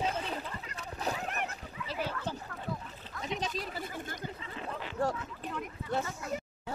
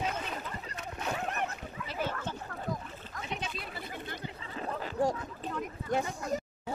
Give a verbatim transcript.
Yes.